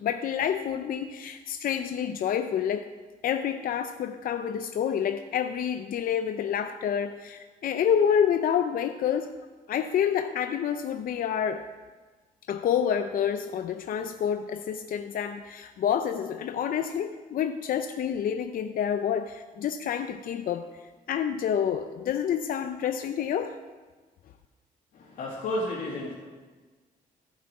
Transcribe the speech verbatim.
But life would be strangely joyful. Like every task would come with a story, like every delay with the laughter. I- In a world without vehicles, I feel the animals would be our uh, co-workers or the transport assistants and bosses as well. And honestly, we'd just be living in their world, just trying to keep up. And uh, doesn't it sound interesting to you? Of course, it isn't.